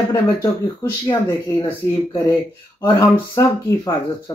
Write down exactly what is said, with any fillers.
अपने बच्चों की खुशियां देखे नसीब करे और हम सब की हिफाजत